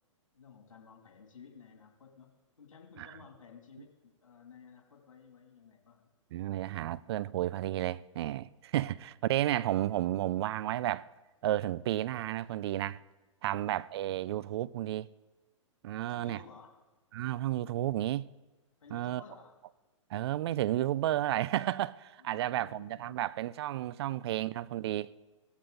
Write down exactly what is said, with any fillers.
เรื่องของการวางแผนชีวิตในอนาคตเนาะคุณแชมป์คุณแชมป์วางแผนชีวิตในอนาคตไว้ไว้ยังไงบ้างเลยหาเพื่อนคุยพอดีเลยแหมพอดีเนี่ยผมผมผมวางไว้แบบเออถึงปีหน้านะคนดีนะทำแบบเอยูทูบคนดีเออเนี่ยอ้าวทั้ง YouTube อย่างนี้เออเออไม่ถึงยูทูบเบอร์เท่าไหร่อาจจะแบบผมจะทำแบบเป็นช่องช่องเพลงครับคนดี